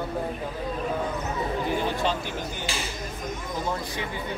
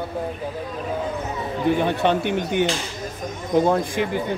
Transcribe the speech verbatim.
जो यहाँ शांति मिलती है, भगवान शिव इसमें